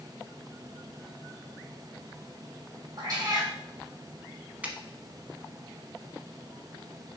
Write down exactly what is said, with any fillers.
(no speech)